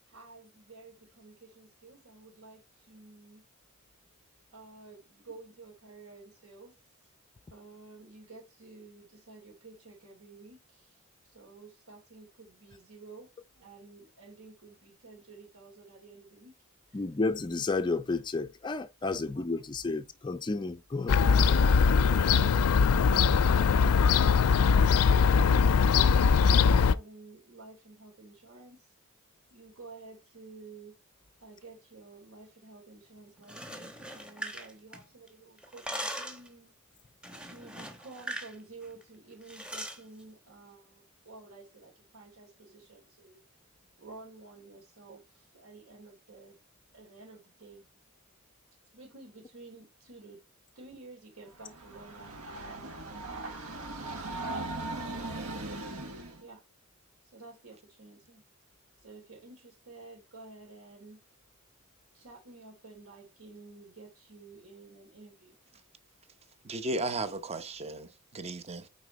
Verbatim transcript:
has very good communication skills and would like to uh, go into a career in sales. Um, you get to decide your paycheck every week. So starting could be zero and ending could be ten, twenty thousand at the end of the week. You get to decide your paycheck. Ah, that's a good way to say it. Continue. Go on. Um, life and health insurance. You go ahead to uh, get your life and health insurance license, and uh, you have somebody who will quote for you. You come from zero to even getting, um, what would I say, like a franchise position to run one yourself at the end of the at the end of the day. Typically between two to three years you can start to run one. Yeah. So that's the opportunity. So if you're interested, go ahead and chat me up and I can get you in an interview. Gigi, I have a question. Good evening.